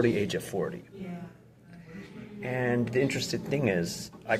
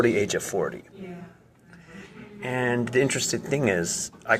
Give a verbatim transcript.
age of forty. And the interesting thing is, I